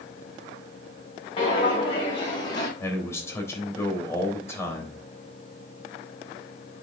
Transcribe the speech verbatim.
And it was touch and go all the time.